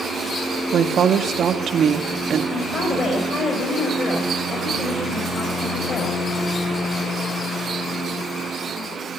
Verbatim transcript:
My father stopped me and